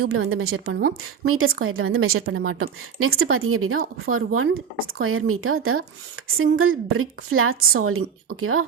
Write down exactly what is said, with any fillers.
கியூப்ல வந்து மெஷர் பண்ணுவோம், மீட்டர் ஸ்கொயர்ல வந்து மெஷர் பண்ண மாட்டோம். நெக்ஸ்ட் பாத்தீங்க அப்படின்னா for one square metre the single brick flat சாலிங், ஓகேவா,